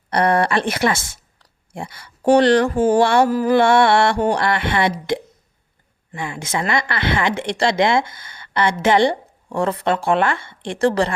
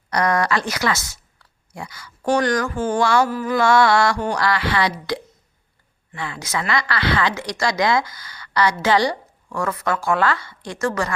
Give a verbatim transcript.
uh, Al-Ikhlas. Ya, Qul huwallahu ahad. Nah, di sana ahad itu ada uh, dal huruf qalqalah itu ber